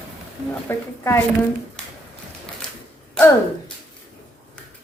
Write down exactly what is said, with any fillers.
เอาไปไกลๆนึงเออ